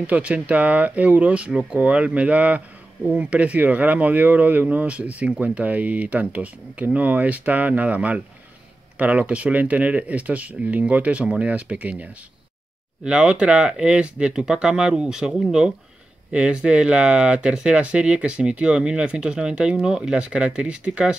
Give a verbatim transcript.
ciento ochenta euros, lo cual me da un precio del gramo de oro de unos cincuenta y tantos, que no está nada mal para lo que suelen tener estos lingotes o monedas pequeñas. La otra es de Tupac Amaru segundo, es de la tercera serie que se emitió en mil novecientos noventa y uno y las características